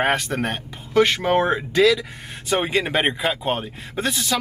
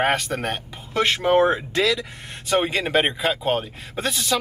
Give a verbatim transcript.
grass than that push mower did, so you're getting a better cut quality. But this is something